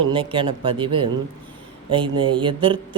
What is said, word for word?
இன்றைக்கான பதிவு இந்த எதிர்த்து